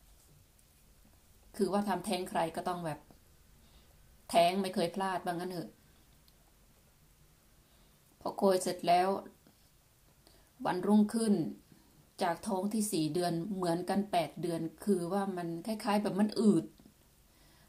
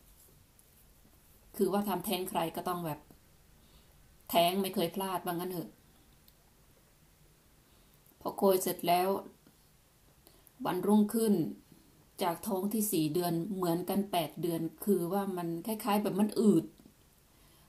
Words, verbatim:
คือว่าทำแท้งใครก็ต้องแบบแท้งไม่เคยพลาดว่างั้นเถอะพอโกยเสร็จแล้ววันรุ่งขึ้นจากท้องที่สี่เดือนเหมือนกันแปดเดือนคือว่ามันคล้ายๆแบบมันอืด